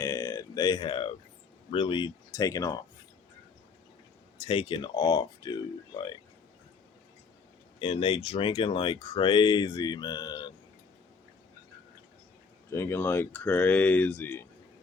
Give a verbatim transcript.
and they have really taken off. Taken off, dude. Like, and they drinking like crazy, man. Drinking like crazy.